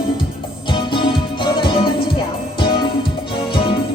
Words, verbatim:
(no speech)